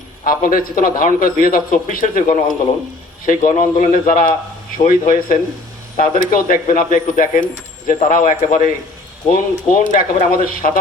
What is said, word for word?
আপনাদের চেতনা ধারণ করে দুই হাজার চব্বিশের যে গণ আন্দোলন, সেই গণ আন্দোলনে যারা শহীদ হয়েছেন তাদেরকেও দেখবেন, আপনি একটু দেখেন যে তারাও একেবারে কোন কোন একেবারে আমাদের সাধারণ